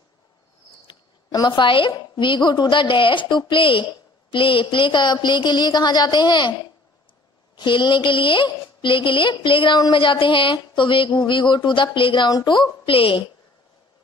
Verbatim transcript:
Number five, we go to the dash to play. Play play का play के लिए कहाँ जाते हैं? खेलने के लिए, प्ले के लिए प्लेग्राउंड में जाते हैं। तो we we go to the playground to play.